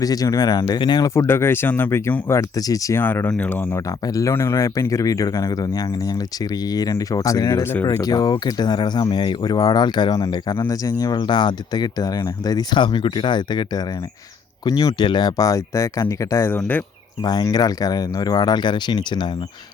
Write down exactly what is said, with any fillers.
ചേച്ചിയും കൂടി വരാണ്ട്. പിന്നെ ഞങ്ങൾ ഫുഡൊക്കെ കഴിച്ച് വന്നപ്പോഴേക്കും അടുത്ത ചേച്ചിയും ആരോടും ഉണ്ണികൾ വന്നു കേട്ടോ. അപ്പോൾ എല്ലാ ഉണ്ണികളായപ്പോൾ എനിക്കൊരു വീഡിയോ എടുക്കാനൊക്കെ തോന്നി. അങ്ങനെ ഞങ്ങൾ ചെറിയ രണ്ട് ഷോർട്സ് വീഡിയോസോ കെട്ടുനിറയുടെ സമയമായി. ഒരുപാട് ആൾക്കാർ വന്നിട്ടുണ്ട്. കാരണം എന്താ വെച്ച് കഴിഞ്ഞാൽ ഇവളുടെ ആദ്യത്തെ കെട്ടുനിറയാണ്. അതായത് ഈ സ്വാമിക്കുട്ടിയുടെ ആദ്യത്തെ കെട്ടുനിറയാണ്. കുഞ്ഞു കുട്ടിയല്ലേ, അപ്പോൾ ആദ്യത്തെ കന്നിക്കെട്ടായതുകൊണ്ട് ഭയങ്കര ആൾക്കാരായിരുന്നു. ഒരുപാട് ആൾക്കാരെ ക്ഷണിച്ചിട്ടുണ്ടായിരുന്നു.